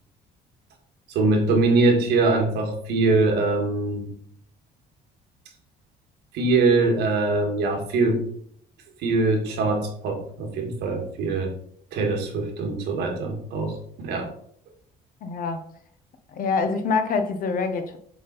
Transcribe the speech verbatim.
Somit dominiert hier einfach viel, ähm viel, äh, ja, viel, viel Charts-Pop auf jeden Fall, viel Taylor Swift und so weiter auch, ja. Ja. Ja, also ich mag halt diese Reggaeton